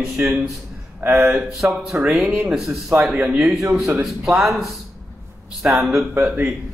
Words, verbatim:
Uh, subterranean, this is slightly unusual, so this plan's standard, but the